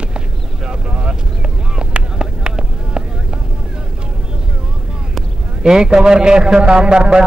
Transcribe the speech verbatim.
एक ओवर के इख्तिताम पर